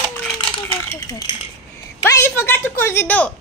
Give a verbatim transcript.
But you forgot to close the door.